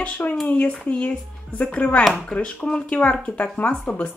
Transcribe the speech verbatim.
если есть. Закрываем крышку мультиварки, так масло быстрее